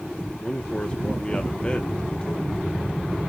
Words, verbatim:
Wind force brought me out of bed.